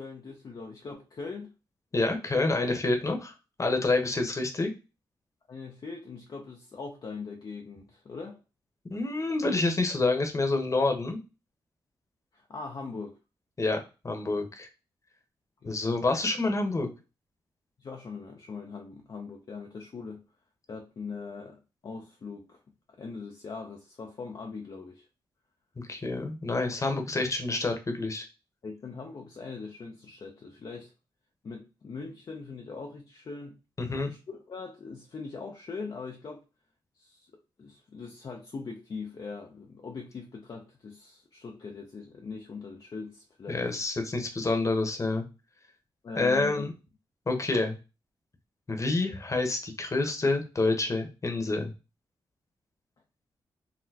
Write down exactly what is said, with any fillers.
Köln, Düsseldorf. Ich glaube Köln. Ja, Köln, eine fehlt noch. Alle drei bis jetzt richtig. Eine fehlt und ich glaube, das ist auch da in der Gegend, oder? Hm, würde ich jetzt nicht so sagen, ist mehr so im Norden. Ah, Hamburg. Ja, Hamburg. So, warst du schon mal in Hamburg? Ich war schon, schon mal in Ham Hamburg, ja, mit der Schule. Wir hatten einen äh, Ausflug Ende des Jahres. Das war vorm Abi, glaube ich. Okay, nice. Hamburg ist echt schöne Stadt, wirklich. Ich finde, Hamburg ist eine der schönsten Städte. Vielleicht mit München finde ich auch richtig schön. Mhm. Stuttgart ist, finde ich auch schön, aber ich glaube, das ist halt subjektiv eher. Objektiv betrachtet ist Stuttgart jetzt nicht, nicht unter den schönsten Ja, vielleicht. ist jetzt nichts Besonderes, ja. Ähm, Ähm, okay. Wie heißt die größte deutsche Insel?